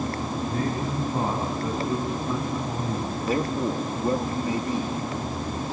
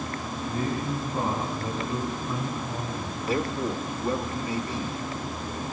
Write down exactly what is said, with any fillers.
Therefore, whoever he may be,